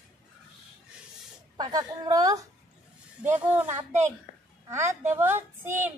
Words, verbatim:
পাকা কুমড়ো, বেগুন অর্ধেক আর দেব সিম।